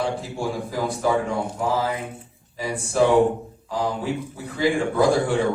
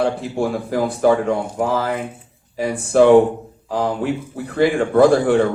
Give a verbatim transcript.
A lot of people in the film started on Vine, and so um, we we created a brotherhood